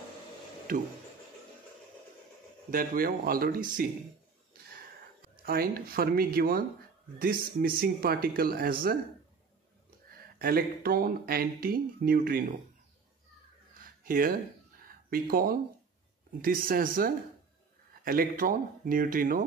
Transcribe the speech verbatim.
two that we have already seen. And Fermi given this missing particle as a electron anti-neutrino. Here we call this as a electron neutrino